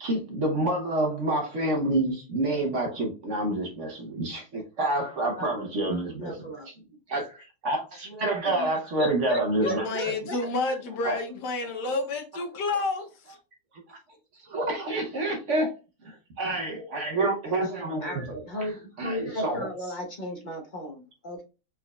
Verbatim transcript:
keep the mother of my family's name out your. No, I'm just messing with you. I, I promise you, I'm just messing with you. I, I swear to God, I swear to God, I'm just You're messing playing with you. too much, bro. You playing a little bit too close. I, I, here's how we do it. All right, so, will I change my poem? Okay.